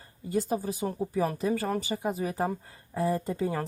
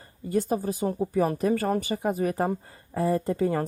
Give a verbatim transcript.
Jest to w rysunku piątym, że on przekazuje tam te pieniądze.